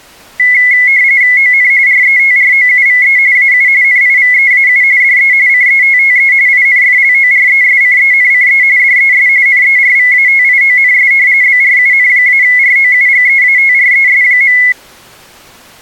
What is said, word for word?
(no speech)